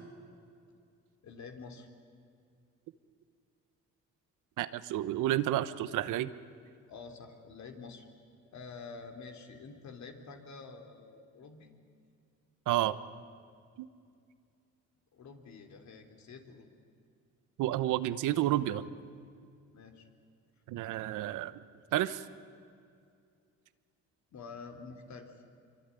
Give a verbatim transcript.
اللعيب مصري. قول انت بقى، مش هتقول رايح جاي. اه صح، اللعيب مصري. آه ماشي، انت اللعيب بتاعك ده اوروبي. اه. اوروبي يعني جنسيته اوروبي. هو هو جنسيته اوروبي، اه. ماشي. آه، محترف. و- محترف.